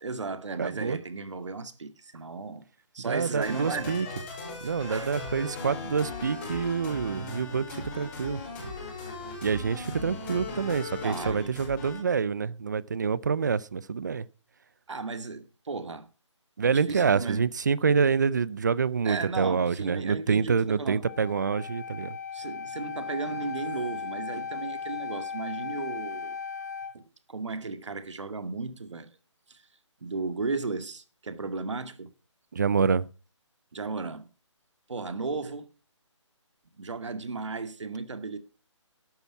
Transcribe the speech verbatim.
Exato, é, mas aí tem que envolver umas piques, senão só dá, esses dá aí não duas vai... piques. Não, dá, dá com eles quatro, duas piques e o, e o Buck fica tranquilo. E a gente fica tranquilo também, só que a gente só vai ter jogador velho, né? Não vai ter nenhuma promessa, mas tudo bem. Ah, mas, porra... Velho entre aspas, vinte e cinco ainda, ainda joga muito é, até não, o auge, sim, né? No trinta, no trinta pega um auge, tá ligado? Você não tá pegando ninguém novo, mas aí também é aquele negócio. Imagine o... Como é aquele cara que joga muito, velho? Do Grizzlies, que é problemático. Ja Morant. Ja Morant. Porra, novo, joga demais, tem muita habilidade.